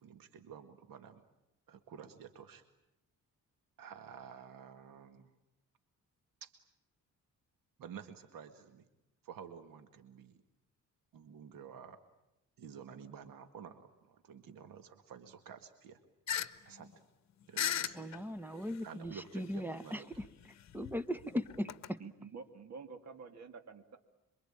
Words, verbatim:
ni mshikaji wangu ndo bana kura sijatosha. Um, but nothing surprises me. For how long one can be mbunge wa hizo nani bana hapo, na watu wengine wanaweza kufanya hizo kazi pia. Asante. Unaona huwezi kujishikilia. Mbongo kama hujaenda kanisa